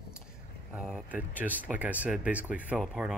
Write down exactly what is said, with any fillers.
uh, that just, like I said, basically fell apart on